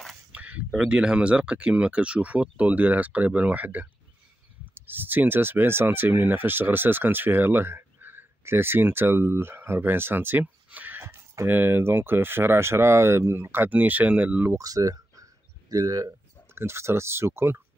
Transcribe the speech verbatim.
العود ديالها مزرقه كما كتشوفوا. الطول ديالها تقريبا واحد ستين حتى سبعين سنتيم، لان فاش تغرسات كانت فيها يلاه ثلاثين حتى أربعين سنتيم. دونك في شهر عشرة بقات نيشان الوقت ديال كانت فترة السكون.